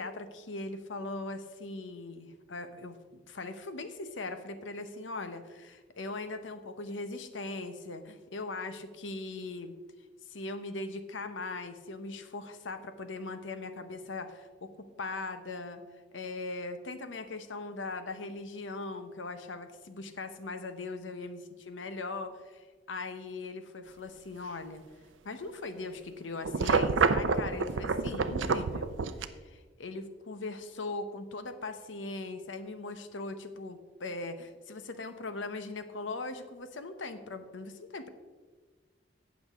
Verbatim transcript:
psiquiatra que ele falou assim, eu falei, fui bem sincera, falei para ele assim, olha, eu ainda tenho um pouco de resistência, eu acho que se eu me dedicar mais, se eu me esforçar para poder manter a minha cabeça ocupada, é, tem também a questão da, da religião, que eu achava que se buscasse mais a Deus eu ia me sentir melhor. Aí ele foi e falou assim, olha, mas não foi Deus que criou a ciência? Ai, cara, ele foi assim, incrível. Ele conversou com toda a paciência, aí me mostrou, tipo, é, se você tem um problema ginecológico, você não tem, você não tem